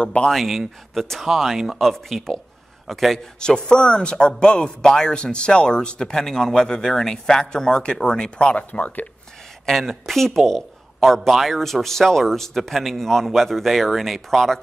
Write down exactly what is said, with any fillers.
are buying the time of people. Okay, so firms are both buyers and sellers depending on whether they're in a factor market or in a product market. And people are buyers or sellers depending on whether they are in a product